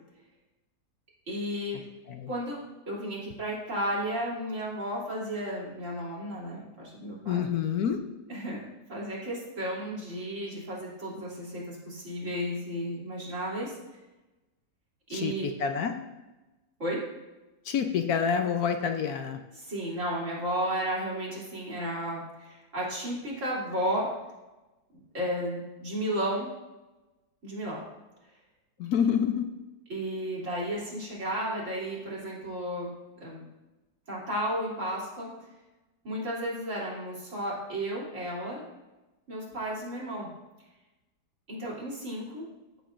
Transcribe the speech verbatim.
E Okay. quando eu vim aqui pra Itália, minha avó fazia minha nona, né, por parte do meu pai, Uhum. fazia questão de de fazer todas as receitas possíveis e imagináveis. E Tipica, né? oi? Tipica, né, vovó italiana. Sim, não, a minha avó era realmente, assim, era a típica vó, eh, de Milão, de Milão. E daí, assim, chegava e daí, por exemplo, hã, Natal e Páscoa, muitas vezes éramos só eu, ela, meus pais e meu irmão. Então, em cinco